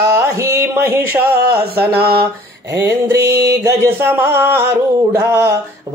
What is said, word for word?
ही महिषासना ऐन्द्री गज समारूढ़ा